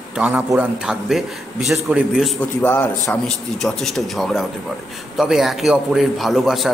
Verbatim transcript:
টানাপোড়ান থাকবে। বিশেষ করে বৃহস্পতিবার স্বামী স্ত্রী যথেষ্ট ঝগড়া হতে পারে, তবে একে অপরের ভালোবাসার